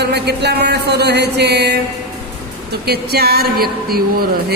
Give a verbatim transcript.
કેટલા માણસો રહે છે? તો કે ચાર વ્યક્તિઓ રહે